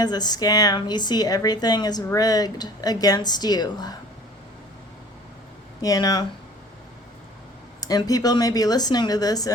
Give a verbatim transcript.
is a scam. You see, everything is rigged against you. You know? And people may be listening to this